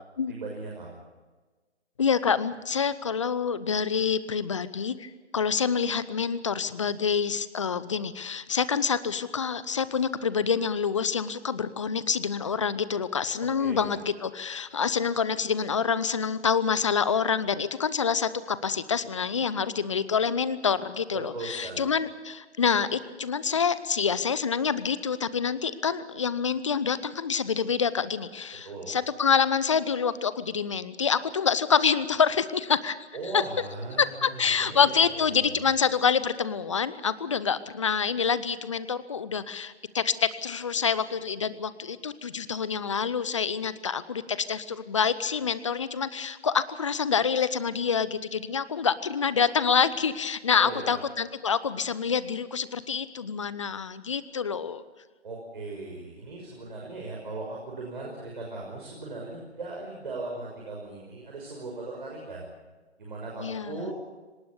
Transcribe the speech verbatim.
pribadinya tahu? Iya Kak, m saya kalau dari pribadi, kalau saya melihat mentor sebagai s eee, gini, saya kan satu, suka saya punya kepribadian yang luas yang suka berkoneksi dengan orang gitu loh Kak, seneng Oke. banget gitu, heeh, seneng koneksi dengan orang, seneng tahu masalah orang dan itu kan salah satu kapasitas sebenarnya yang harus dimiliki oleh mentor gitu loh. Betul sekali. Cuman nah it cuman saya sih ya saya senangnya begitu, tapi nanti kan yang menti yang datang kan bisa beda-beda Kak, gini, Betul. satu pengalaman saya dulu waktu aku jadi menti, aku tuh nggak suka mentornya. Oh malah, Waktu gitu. itu, jadi cuman satu kali pertemuan, aku udah nggak pernah ini lagi, itu mentorku udah di-teks-teks terus saya waktu itu, dan waktu itu tujuh tahun yang lalu saya ingat Kak, aku di-teks-teks terus, baik sih mentornya, cuman kok aku merasa nggak relate sama dia gitu, jadinya aku nggak pernah datang lagi. Nah, Oh aku takut ya. nanti kalau aku bisa melihat diriku seperti itu gimana, gitu loh. Oke, ini sebenarnya ya kalau aku dengar cerita kamu sebenarnya dari dalam hati kamu ini ada sebuah ketertarikan, di mana kamu Iya. tuh